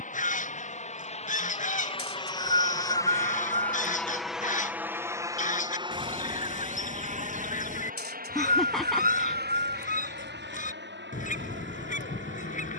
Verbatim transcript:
(no speech)